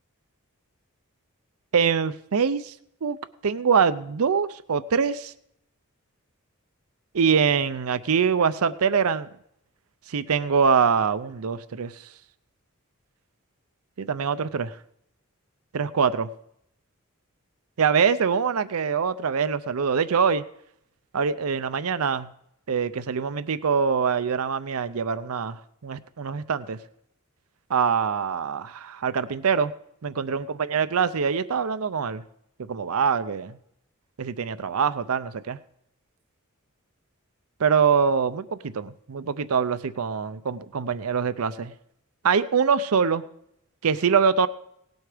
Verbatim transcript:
En Facebook tengo a dos o tres. Y en aquí WhatsApp, Telegram, sí tengo a un, dos, tres. Sí, también otros tres. Tres, cuatro. Y a veces una que otra vez los saludo. De hecho, hoy, ahori- en la mañana, eh, que salí un momentico a ayudar a mami a llevar una- un est- unos estantes a- al carpintero, me encontré un compañero de clase y ahí estaba hablando con él. Que cómo va, que, que si tenía trabajo, tal, no sé qué. Pero muy poquito, muy poquito hablo así con, con compañeros de clase. Hay uno solo que sí lo veo todo.